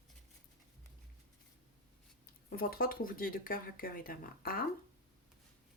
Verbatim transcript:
Votre autre vous dit de cœur à cœur et d'âme à âme.